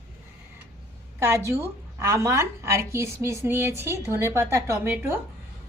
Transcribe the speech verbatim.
কাজু, আমান আর কিশমিশ নিয়েছি, ধনেপাতা, টমেটো